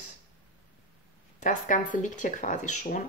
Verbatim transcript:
das Ganze liegt hier quasi schon.